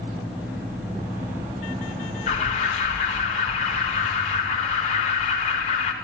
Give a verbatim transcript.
(no speech)